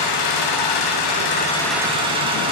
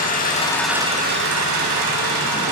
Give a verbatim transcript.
(no speech)